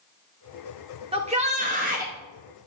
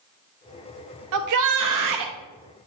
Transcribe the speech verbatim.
Oh God!